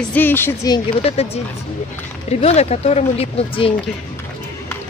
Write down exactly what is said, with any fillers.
Везде ищет деньги. Вот это ребенок, которому липнут деньги.